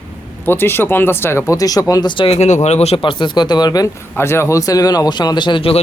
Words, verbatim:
পঁচিশশো পঞ্চাশ টাকা পঁচিশশো পঞ্চাশ টাকা কিন্তু ঘরে বসে পারচেস করতে পারবেন। আর যারা হোলসেল নেবেন অবশ্যই আমাদের সাথে যোগাযোগ